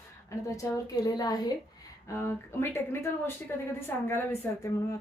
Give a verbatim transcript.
आणि त्याच्यावर केलेलं आहे. मी टेक्निकल गोष्टी कधी कधी सांगायला विसरते म्हणून